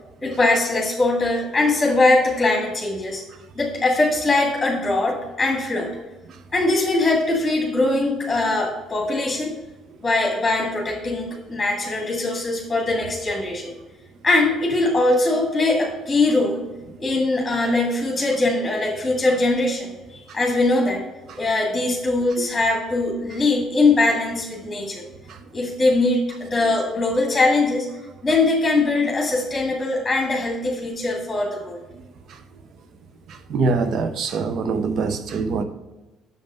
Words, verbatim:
requires less water, and survive the climate changes that affects like a drought and flood. And this will help to feed growing uh, population while, while protecting natural resources for the next generation. And it will also play a key role in uh, like future gen- uh, like future generation, as we know that uh, these tools have to live in balance with nature. If they meet the global challenges, then they can build a sustainable and a healthy future for the world. Yeah, that's uh, one of the best thing what